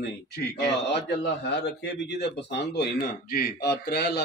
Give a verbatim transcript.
नहीं ठीक है अज अल्लाह खैर रखे भी जिहदे पसंद होई ना जी त्रै